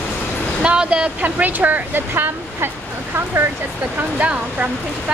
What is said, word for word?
Now the temperature, the time counter just come down from twenty-five